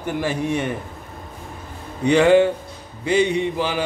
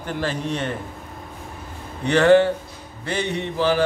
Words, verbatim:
नहीं है। यह बेईमाना